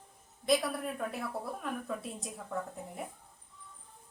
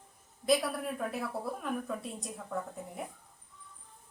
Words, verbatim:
ಬೇಕಂದ್ರೆ ನೀವು ಟ್ವೆಂಟಿಗೆ ಹಾಕೋಬೋದು. ನಾನು ಟ್ವೆಂಟಿ ಇಂಚಿಗೆ ಹಾಕೊಳಕತ್ತೀನಿ ಇಲ್ಲಿ.